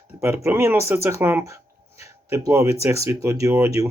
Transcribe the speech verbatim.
Тепер про мінуси цих ламп. Тепло від цих світлодіодів